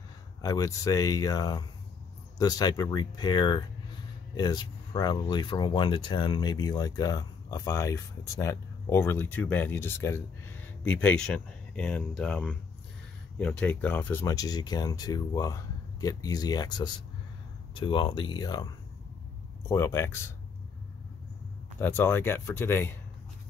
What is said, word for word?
I would say uh, this type of repair is probably from a one to ten, maybe like a, a five. It's not overly too bad. You just got to be patient and um, you know, take off as much as you can to uh, get easy access to all the um, coil packs. That's all I got for today.